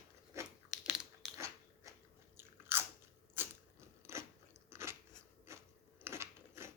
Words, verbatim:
(no speech)